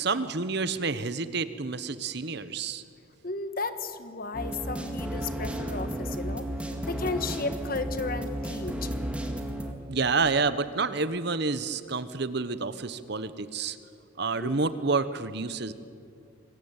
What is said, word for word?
Some juniors may hesitate to message seniors. Mm, That's why some leaders prefer office, you know. They can shape culture and teach. Yeah, yeah, but not everyone is comfortable with office politics. Uh, remote work reduces